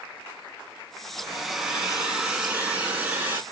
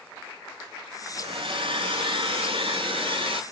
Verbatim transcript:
(no speech)